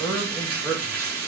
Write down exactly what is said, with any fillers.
Bird and Curtain.